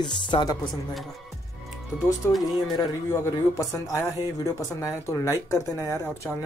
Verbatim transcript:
ज़्यादा पसंद आएगा। तो दोस्तों यही है मेरा रिव्यू। अगर रिव्यू पसंद आया है, वीडियो पसंद आया है तो लाइक कर देना यार, और चैनल